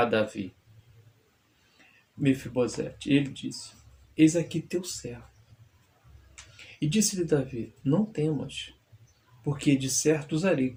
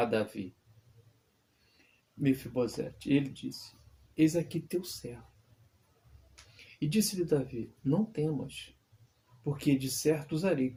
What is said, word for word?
a Davi. Mefibosete, ele disse: eis aqui teu servo. E disse-lhe Davi: não temas, porque de certo usarei